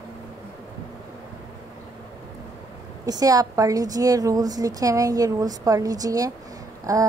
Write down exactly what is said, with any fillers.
इसे आप पढ़ लीजिए, रूल्स लिखे हुए हैं, ये रूल्स पढ़ लीजिए।